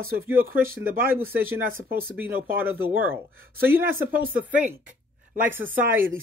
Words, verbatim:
So if you're a Christian, the Bible says you're not supposed to be no part of the world. So you're not supposed to think like society.